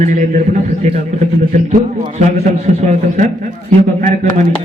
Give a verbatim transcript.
నిలయం తరపున ప్రత్యేక కృతజ్ఞతలు తెలుపుతూ స్వాగతం సుస్వాగతం సార్ ఈ యొక్క కార్యక్రమాన్ని